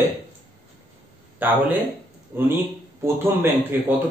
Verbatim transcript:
তাহলে উনি প্রথম ব্যাংক থেকে কত